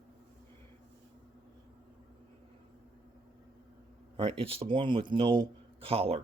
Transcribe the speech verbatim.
All right, it's the one with no collar.